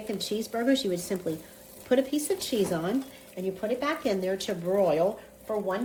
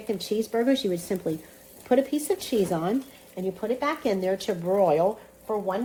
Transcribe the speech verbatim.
of cheeseburgers, you would simply put a piece of cheese on and you put it back in there to broil for one